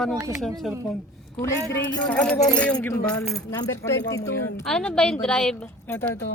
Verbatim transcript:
Anong sa cellphone? Kulay gray yun. Saka diba mo yung gimbal? Number twenty-two. Ano ba yung drive? Ito, ito.